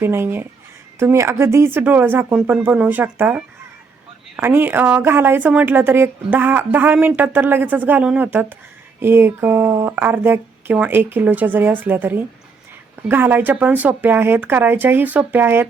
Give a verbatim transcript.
नाही आहे. तुम्ही अगदीच डोळं झाकून पण बनवू शकता. आणि घालायचं म्हटलं तर एक दहा दहा मिनटात तर लगेचच घालून होतात. एक अर्ध्या किंवा एक किलोच्या जरी असल्या तरी घालायच्या पण सोप्या आहेत, करायच्याही सोप्या आहेत.